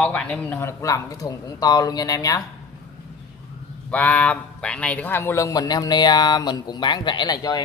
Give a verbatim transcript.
Các bạn em cũng làm cái thùng cũng to luôn nha anh em nhé. Và bạn này thì có hai mua lưng mình hôm nay mình cũng bán rẻ lại cho em.